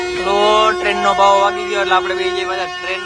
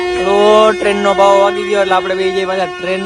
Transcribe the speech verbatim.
hello train નો ભાવ વાગી ગયો એટલે આપડે બે જઈએ પાછા ટ્રેન